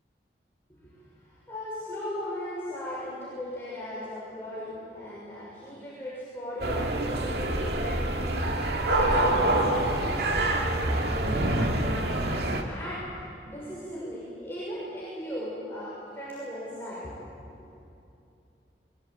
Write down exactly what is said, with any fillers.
Uh, slow movements are interpreted as a blurry and uh, he prefers body language. And decisively, even if you uh, tremble inside.